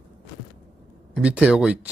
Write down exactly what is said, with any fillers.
밑에 요거 있지.